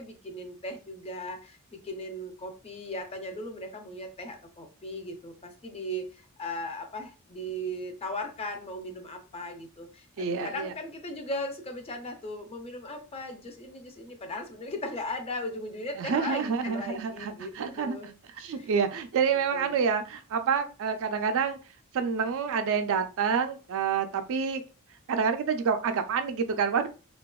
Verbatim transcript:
bikinin teh juga, bikinin kopi, ya tanya dulu mereka maunya teh atau kopi gitu. Pasti di eee, apa, ditawarkan mau minum apa gitu. Eee, Iya kadang iya. kan kita juga suka bercanda tuh, "Mau minum apa? Jus ini jus ini." Padahal sebenarnya kita nggak ada, ujung-ujungnya teh lagi teh lagi gitu. Iya, jadi memang anu Gitu. ya, apa, eee, kadang-kadang seneng ada yang datang, eee, tapi kadang-kadang kita juga agak panik gitu kan, "Waduh